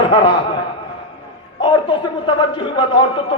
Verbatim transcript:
हराम है। औरतों से मुतवज्जो हुई बात, औरतों तो